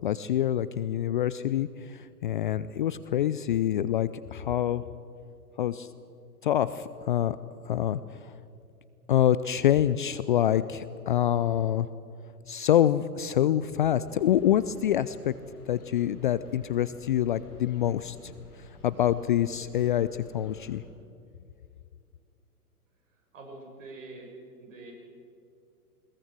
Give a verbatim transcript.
last year, like in university, and it was crazy, like how how s- tough uh, uh, uh, change, like uh, so so fast. W- What's the aspect that you that interests you like the most about this A I technology? about the the